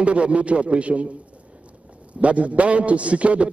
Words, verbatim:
of military operation that is bound to secure the